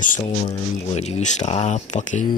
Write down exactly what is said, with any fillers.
Storm, would you stop fucking